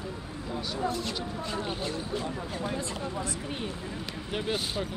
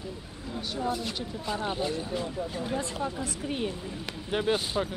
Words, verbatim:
Așa ar începe parada. Trebuia să facă scriere. Trebuia să facă